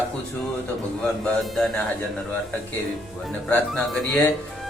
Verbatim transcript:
રાખું છું. તો ભગવાન બધાને હાજર નરવાર રાખે એવી પ્રાર્થના કરીએ.